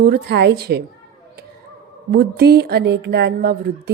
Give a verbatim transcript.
દૂર થાય છે. બુદ્ધિ અને જ્ઞાનમાં વૃદ્ધિ